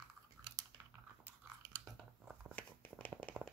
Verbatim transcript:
(no speech)